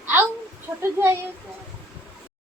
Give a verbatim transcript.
ଆଉ ଛୋଟ ଛୁଆ